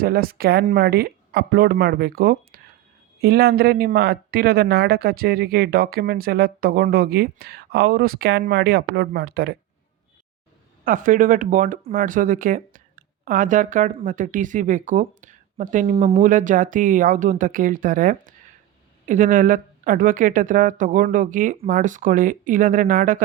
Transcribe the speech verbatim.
ಇಷ್ಟೆಲ್ಲ ಸ್ಕ್ಯಾನ್ ಮಾಡಿ ಅಪ್ಲೋಡ್ ಮಾಡಬೇಕು. ಇಲ್ಲಾಂದರೆ ನಿಮ್ಮ ಹತ್ತಿರದ ನಾಡ ಕಚೇರಿಗೆ ಡಾಕ್ಯುಮೆಂಟ್ಸ್ ಎಲ್ಲ ತೊಗೊಂಡೋಗಿ ಅವರು ಸ್ಕ್ಯಾನ್ ಮಾಡಿ ಅಪ್ಲೋಡ್ ಮಾಡ್ತಾರೆ. ಅಫಿಡವಿಟ್ ಬಾಂಡ್ ಮಾಡಿಸೋದಕ್ಕೆ ಆಧಾರ್ ಕಾರ್ಡ್ ಮತ್ತು ಟಿ ಸಿ ಬೇಕು, ಮತ್ತು ನಿಮ್ಮ ಮೂಲ ಜಾತಿ ಯಾವುದು ಅಂತ ಕೇಳ್ತಾರೆ. ಇದನ್ನೆಲ್ಲ ಅಡ್ವೊಕೇಟ್ ಹತ್ರ ತೊಗೊಂಡೋಗಿ ಮಾಡಿಸ್ಕೊಳ್ಳಿ. ಇಲ್ಲಾಂದರೆ ನಾಡ